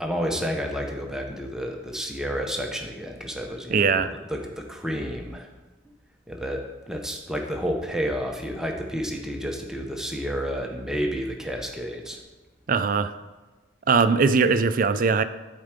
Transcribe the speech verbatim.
I'm always saying I'd like to go back and do the, the Sierra section again, because that was, you know, yeah. the, the cream. Yeah, that that's like the whole payoff. You hike the P C T just to do the Sierra and maybe the Cascades. Uh-huh. Um, is your, is your fiance a